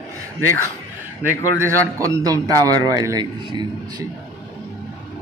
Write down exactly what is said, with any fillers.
They, they call this one condom tower while like, see.